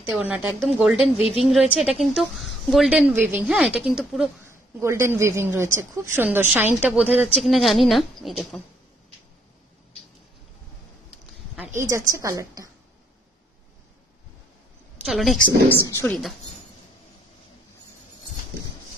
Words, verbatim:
ওড়নাটা একদম golden weaving রয়েছে, এটা কিন্তু গোল্ডেন উইভিং, হ্যাঁ এটা কিন্তু পুরো গোল্ডেন উইভিং রয়েছে, খুব সুন্দর। শাইনটা বোঝা যাচ্ছে কিনা জানি না, এই দেখুন। আর এই যাচ্ছে কালারটা। চলো নেক্সট সরি দাও।